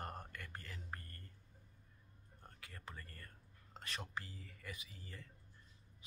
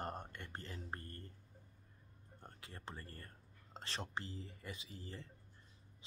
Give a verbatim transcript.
uh, Airbnb, okay, apa lagi ya, Shopee S E eh